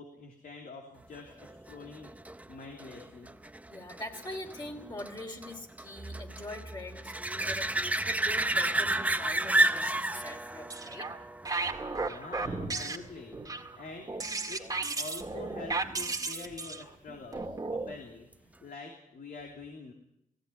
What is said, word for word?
instead of just scrolling mindlessly. Yeah, that's why I think moderation is key. Enjoy trends, use their appeals, but don't let them define your emotional self-worth, right? Yeah, absolutely. And it also helps to share your struggles openly, like we are doing